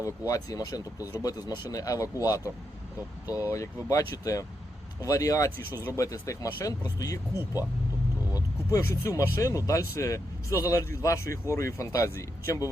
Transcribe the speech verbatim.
евакуації машин, тобто зробити з машини евакуатор. Тобто, як ви бачите, варіацій, що зробити з тих машин, просто є купа. Тобто, от, купивши цю машину, далі все залежить від вашої хворої фантазії. Чим би